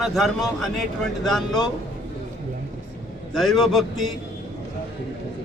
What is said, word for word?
ధర్మం అనేటువంటి దానిలో దైవభక్తి